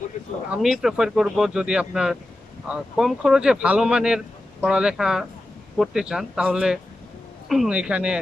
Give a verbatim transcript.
আমি প্রেফার করব যদি আপনার কম খরচে ভালো মানের পড়ালেখা করতে চান তাহলে এখানে